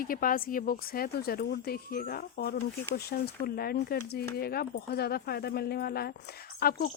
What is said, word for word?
के पास ये बुक्स है तो ज़रूर देखिएगा और उनके क्वेश्चंस को लर्न कर दीजिएगा, बहुत ज़्यादा फ़ायदा मिलने वाला है आपको।